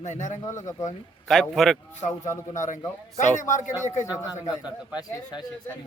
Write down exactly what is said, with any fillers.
नाही नारायणगावला जातो आम्ही. काय फरक? साऊ चालू तो नारायणगाव. काही नाही मार्केट एकच आहे.